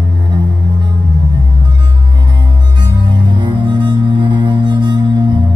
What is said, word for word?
(no speech)